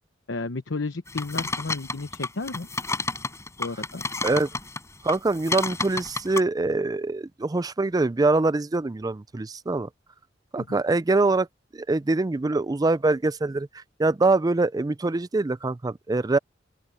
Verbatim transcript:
Ee, mitolojik filmler sana ilgini çeker mi bu arada? Evet. Kankam Yunan mitolojisi e, hoşuma gidiyor. Bir aralar izliyordum Yunan mitolojisini ama. Hı hı. Kanka e, genel olarak e, dediğim gibi böyle uzay belgeselleri ya daha böyle e, mitoloji değil de kanka